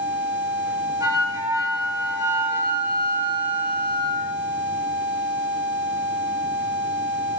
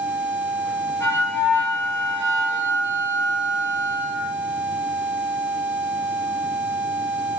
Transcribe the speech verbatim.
(no speech)